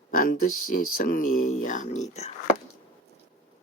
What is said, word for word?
반드시 승리해야 합니다.